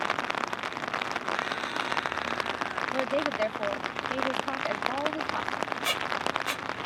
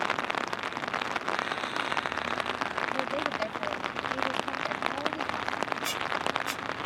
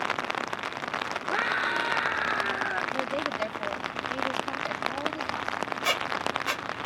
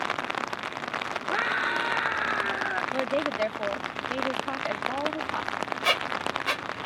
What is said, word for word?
No, David, therefore, gave his cock as loud as possible.